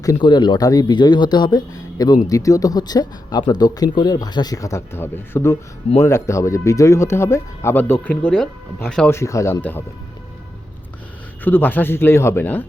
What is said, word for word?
দক্ষিণ কোরিয়ার লটারি বিজয়ী হতে হবে এবং দ্বিতীয়ত হচ্ছে আপনার দক্ষিণ কোরিয়ার ভাষা শেখা থাকতে হবে। শুধু মনে রাখতে হবে যে বিজয়ী হতে হবে, আবার দক্ষিণ কোরিয়ার ভাষাও শেখা জানতে হবে। শুধু ভাষা শিখলেই হবে না,